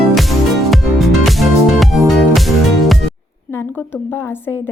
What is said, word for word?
ನನಗೂ ತುಂಬ ಆಸೆ ಇದೆ